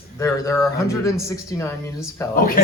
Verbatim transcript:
There, there are one hundred sixty-nine municipalities. Okay.